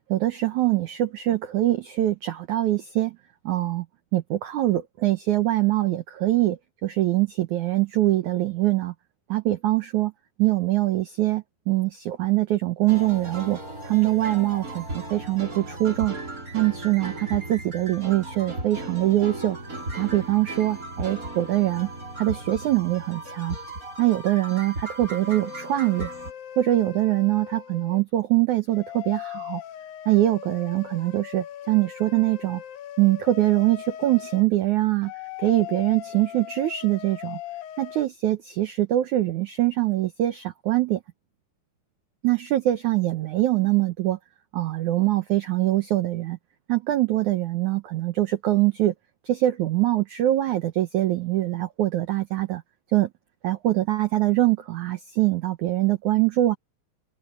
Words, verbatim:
有的时候你是不是可以去找到一些，嗯，你不靠容那些外貌也可以就是引起别人注意的领域呢？打比方说，你有没有一些，嗯，喜欢的这种公众人物，他们的外貌可能非常的不出众，但是呢，他在自己的领域却非常的优秀。打比方说，哎，有的人他的学习能力很强，那有的人呢，他特别的有创意，或者有的人呢，他可能做烘焙做得特别好，那也有个人可能就是像你说的那种，嗯，特别容易去共情别人啊，给予别人情绪支持的这种，那这些其实都是人身上的一些闪光点。那世界上也没有那么多呃容貌非常优秀的人，那更多的人呢，可能就是根据这些容貌之外的这些领域来获得大家的就来获得大家的认可啊，吸引到别人的关注啊。